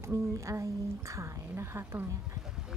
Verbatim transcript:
มีอะไรขายนะคะตรงนี้